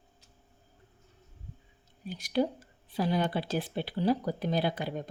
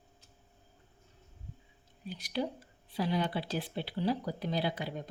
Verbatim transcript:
next సన్నగా cut చేసి పెట్టుకున్న కొత్తిమీర, కరివేపాకు